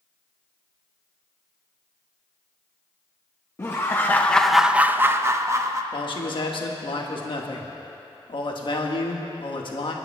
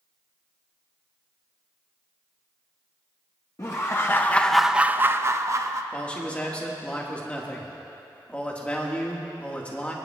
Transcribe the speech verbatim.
While she was absent, life was nothing. All its value, all its light